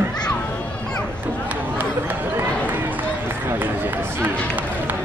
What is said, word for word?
It's probably gonna get to see it.